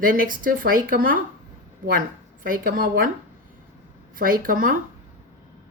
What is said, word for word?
then next five comma one, five comma one, five comma